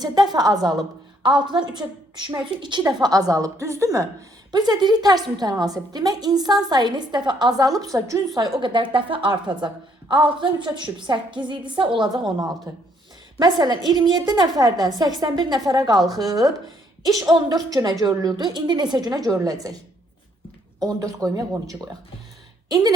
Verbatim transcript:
dəfə azalıb. altıdan üçə düşmək üçün iki dəfə azalıb, düzdürmü? Bu isə deyirik tərs mütənasib. Demək, insan sayı neçə dəfə azalıbsa, gün sayı o qədər dəfə artacaq. altıdan üçə düşüb səkkiz idisə, olacaq on altı. Məsələn, iyirmi yeddi nəfərdən səksən bir nəfərə qalxıb, iş on dörd günə görülürdü. İndi neçə günə görüləcək? on dörd qoymayaq, on iki qoyaq. İndi